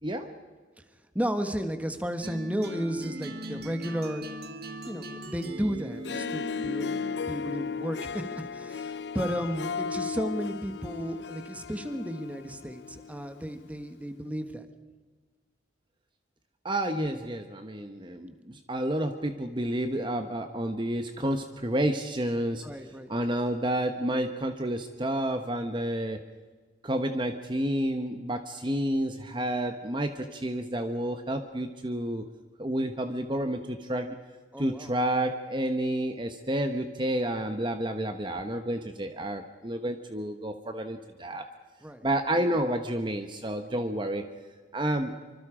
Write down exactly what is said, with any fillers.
Yeah. No, I was saying like as far as I knew, it was just like the regular, you know, they do that just to be able to work. But um, it's just so many people, like especially in the United States, uh, they, they, they believe that. Ah, yes, yes. I mean, um, a lot of people believe uh, uh, on these conspirations Right, right. and all that mind control stuff, and the COVID nineteen vaccines had microchips that will help you to will help the government to track Oh to wow. track any step you take and blah blah blah blah. I'm not going to say I'm not going to go further into that, Right. but I know what you mean, so don't worry. Um,